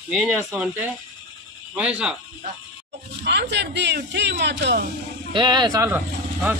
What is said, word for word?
ఏం చేస్తామంటే మహేష్ ఏ చాలరా